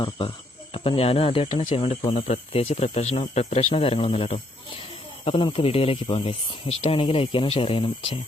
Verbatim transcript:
ഉറപ്പാണ്. അപ്പം ഞാനും ആദ്യമായിട്ടാണ് ചെയ്യാൻ വേണ്ടി പോകുന്നത്. പ്രത്യേകിച്ച് പ്രിപ്പറേഷനോ പ്രിപ്പറേഷനോ കാര്യങ്ങളൊന്നുമില്ല കേട്ടോ. അപ്പോൾ നമുക്ക് വീഡിയോയിലേക്ക് പോകാം ഗൈസ്. ഇഷ്ടമാണെങ്കിൽ ലൈക്ക് ചെയ്യാനും ഷെയർ ചെയ്യാനും ചെയ്യാം.